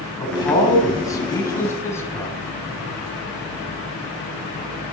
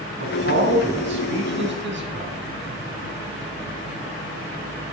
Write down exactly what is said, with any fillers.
Appalled and speechless this time.